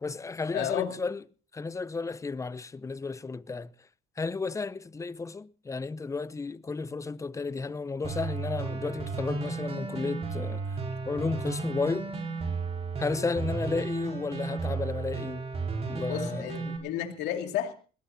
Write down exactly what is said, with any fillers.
بس خليني اه اسالك آه، سؤال خليني اسالك سؤال اخير معلش بالنسبه للشغل بتاعك. هل هو سهل ان انت تلاقي فرصه؟ يعني انت دلوقتي كل الفرص اللي انت قلتها لي دي، هل هو الموضوع سهل ان انا دلوقتي متخرج مثلا من كليه آه، علوم قسم بايو، هل سهل ان انا الاقي ولا هتعب لما الاقي بص، وكده؟ إن انك تلاقي سهل،